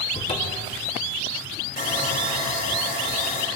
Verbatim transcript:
(no speech)